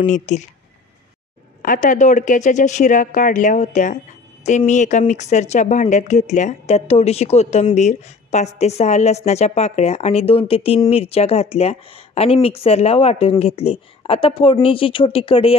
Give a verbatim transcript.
येतील. आता दोडक्याच्या ज्या शिरा काढल्या होत्या ते मी एका मिक्सरच्या भांड्यात घेतल्या. त्यात थोडीशी कोथिंबीर, पाच ते सहा लसणाच्या पाकळ्या आणि दोन ते तीन मिरच्या घातल्या आणि मिक्सरला वाटून घेतले. आता फोडणीची छोटी कढई